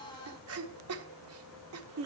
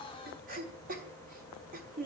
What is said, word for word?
(no speech)